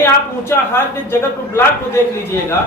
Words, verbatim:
आप ऊंचा हार के जगह पर ब्लॉक को देख लीजिएगा।